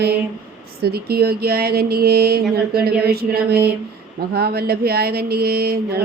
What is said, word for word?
സ്തുതിക്ക് യോഗ്യയായ കന്യകേ, ഞങ്ങൾക്ക് വേണ്ടി അപേക്ഷിക്കണമേ. മഹാവല്ലഭയായ കന്യകേ,